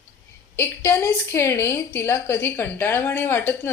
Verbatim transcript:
एकट्यानेच खेळणे तिला कधी कंटाळवाणे वाटत नसे.